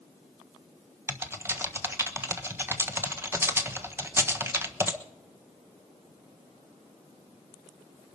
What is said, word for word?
(no speech)